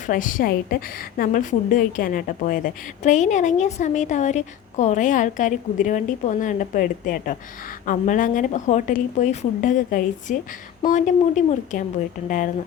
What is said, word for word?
ഫ്രഷായിട്ട് നമ്മൾ ഫുഡ് കഴിക്കാനായിട്ടോ പോയത്. ട്രെയിൻ ഇറങ്ങിയ സമയത്ത് അവർ കുറേ ആൾക്കാർ കുതിരവണ്ടി പോകുന്ന കണ്ടപ്പോൾ എടുത്ത കേട്ടോ. നമ്മളങ്ങനെ ഹോട്ടലിൽ പോയി ഫുഡൊക്കെ കഴിച്ച് മോൻ്റെ മുടി മുറിക്കാൻ പോയിട്ടുണ്ടായിരുന്നു.